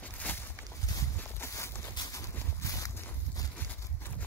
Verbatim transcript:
(no speech)